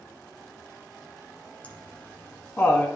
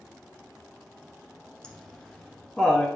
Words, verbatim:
Hi.